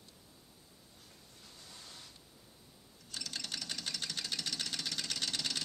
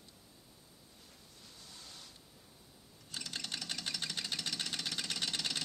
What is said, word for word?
(no speech)